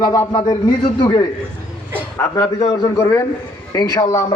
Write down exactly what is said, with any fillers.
আপনাদের নিজ উদ্যোগে আপনারা বিজয় অর্জন করবেন ইনশাআল্লাহ।